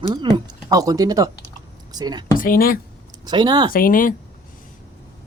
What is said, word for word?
Mm-mm. Oh, konti na to. Sa'yo na. Sa'yo na. Sa'yo na. Sa'yo na.